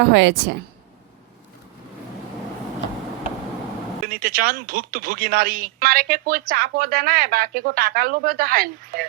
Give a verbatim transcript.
হয়েছে। নিতে চান ভুক্তভোগী নারী, মারে কে কই চাপও দেয় না বা কে টাকার লোভে দেখায় না।